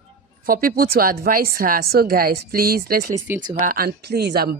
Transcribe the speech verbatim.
for people to advise her. So guys, please let's listen to her, and please I'm